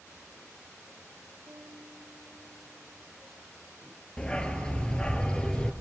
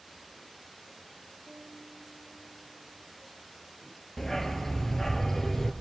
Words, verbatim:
(no speech)